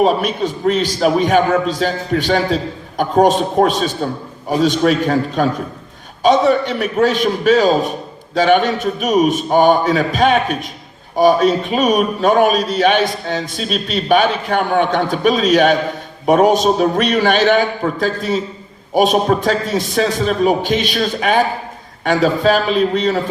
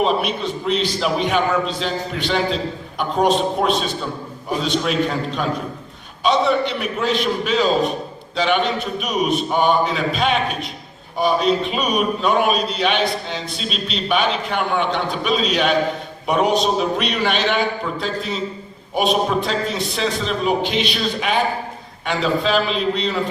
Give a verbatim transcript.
amicus briefs that we have represent, presented across the court system of this great country. Other immigration bills that I've introduced uh, in a package uh, include not only the ICE and C B P Body Camera Accountability Act, but also the Reunite Act, protecting, also protecting Sensitive Locations Act, and the Family Reunification